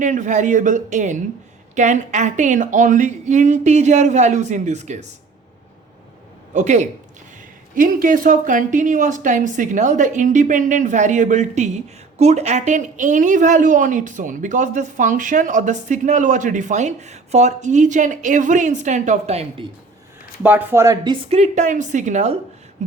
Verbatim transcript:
independent variable n can attain only integer values in this case. Okay. In case of continuous time signal, the independent variable t could attain any value on its own because the function or the signal was defined for each and every instant of time t. But for a discrete time signal,